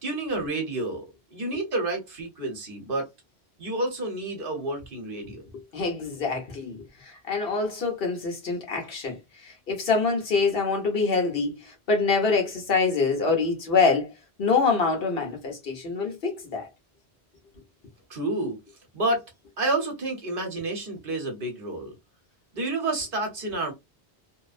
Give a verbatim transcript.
Tuning a radio, you need the right frequency, but you also need a working radio. Exactly. And also consistent action. If someone says, I want to be healthy, but never exercises or eats well, no amount of manifestation will fix that. True, but I also think imagination plays a big role. The universe starts in our